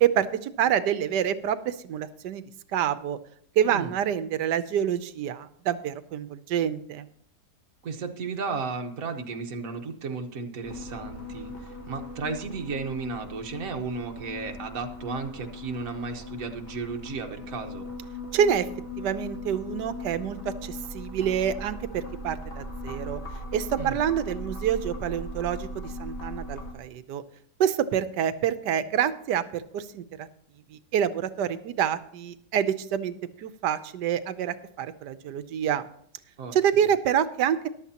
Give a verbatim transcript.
e partecipare a delle vere e proprie simulazioni di scavo che vanno a Mh. rendere la geologia davvero coinvolgente. Queste attività pratiche mi sembrano tutte molto interessanti, ma tra i siti che hai nominato ce n'è uno che è adatto anche a chi non ha mai studiato geologia per caso? Ce n'è effettivamente uno che è molto accessibile anche per chi parte da zero e sto Mh, parlando del Museo Geopaleontologico di Sant'Anna d'Alfredo. Questo perché? Perché grazie a percorsi interattivi e laboratori guidati è decisamente più facile avere a che fare con la geologia. C'è da ottimo. dire però che anche